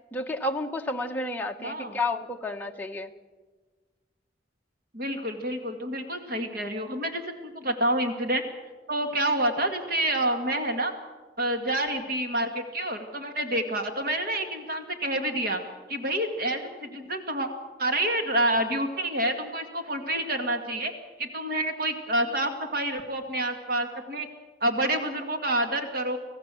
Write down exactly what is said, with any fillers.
जो कि अब उनको समझ में नहीं आती है कि हाँ, क्या उनको करना चाहिए। बिल्कुल बिल्कुल, तुम बिल्कुल सही कह रही हो। अब मैं जैसे तुमको बताऊं इंसिडेंट, तो क्या हुआ था, जैसे अ, मैं है ना अ, जा रही थी मार्केट की ओर, तो मैंने देखा, तो मैंने ना एक इंसान से कह भी दिया कि भाई एज ए सिटीजन तुम्हारा ये ड्यूटी है, तुमको इसको फुलफिल करना चाहिए कि तुम्हें कोई अ, साफ सफाई रखो अपने आसपास, अपने अ, बड़े बुजुर्गों का आदर करो।